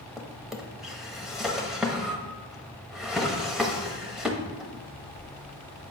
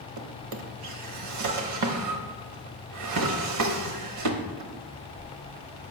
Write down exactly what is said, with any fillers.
(no speech)